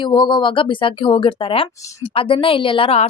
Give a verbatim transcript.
ಹೋಗೋವಾಗ ಬಿಸಾಕಿ ಹೋಗಿರ್ತಾರೆ. ಅದನ್ನ ಇಲ್ಲಿ ಎಲ್ಲರೂ